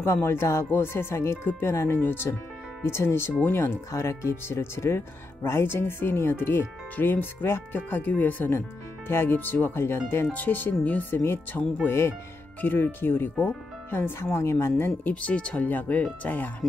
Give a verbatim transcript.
가 멀다 하고 세상이 급변하는 요즘 이천이십오 년 가을학기 입시를 치를 라이징 시니어들이 드림스쿨에 합격하기 위해서는 대학 입시와 관련된 최신 뉴스 및 정보에 귀를 기울이고 현 상황에 맞는 입시 전략을 짜야 합니다.